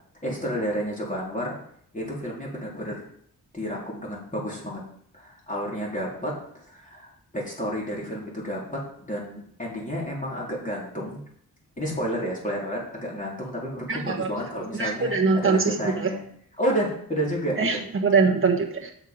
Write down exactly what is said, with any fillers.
eh sutradaranya Joko Anwar, itu filmnya benar-benar dirangkum dengan bagus banget. Alurnya dapat, backstory dari film itu dapat, dan endingnya emang agak gantung. Ini spoiler ya, spoiler banget, agak gantung, tapi menurutku bagus banget kalau misalnya. Aku udah nonton sih sebenarnya. Oh udah, udah juga. Aku udah nonton juga.